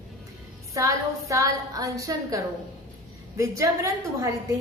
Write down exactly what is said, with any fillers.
सालों साल अनशन करो, वे जबरन तुम्हारी देह